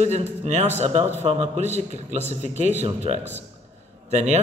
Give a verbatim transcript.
Student knows about pharmacological classification of drugs. The